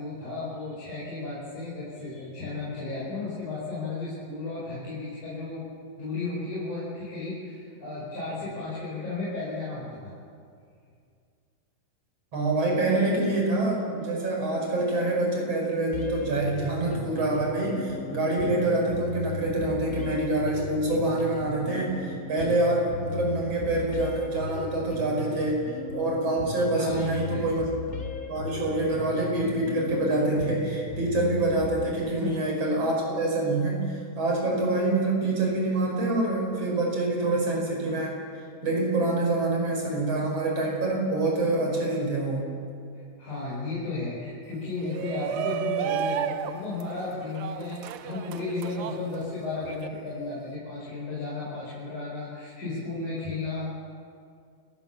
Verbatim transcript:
था वो छह के बाद से जब से छह में हम चले जाते हैं उसके बाद से हमारा जो स्कूल और घर के बीच का जो दूरी होती है वो थी करीब चार से पाँच किलोमीटर में पैदल जाना होता था। हाँ भाई, पहले लेकिन ये था, जैसे आजकल क्या है, बच्चे पैदल वैदल तो जाए जाना तो पूरा है भाई, गाड़ी भी लेकर जाते तो उनके नखरे इतने होते हैं कि मैं नहीं जा रहा स्कूल, सो बहाने बना देते हैं। पहले यार मतलब नंगे पैर में जाकर जाना होता तो जाते थे, और गाँव से बस नहीं आई तो कोई बारिश हो गई घर वाले पीट पीट करके बजाते थे, टीचर भी बजाते थे कि क्यों नहीं आए कल। आज ऐसा नहीं है, आजकल तो भाई मतलब टीचर भी नहीं मारते और फिर बच्चे भी थोड़े सेंसिटिव हैं, लेकिन पुराने ज़माने में ऐसा नहीं था, हमारे टाइम पर बहुत अच्छे दिन थे वो। हाँ ये तो है, क्योंकि मेरे को याद है जब हम पैदल जाते थे तो हमारा दिन में हम पूरे दिन में कम से कम दस से बारह किलोमीटर पैदल जाते थे, पाँच किलोमीटर जाना, पाँच किलोमीटर आना, फिर स्कूल में खेलना।